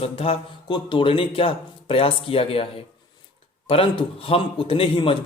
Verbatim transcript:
श्रद्धा को तोड़ने का प्रयास किया गया है, परंतु हम उतने ही मजबूत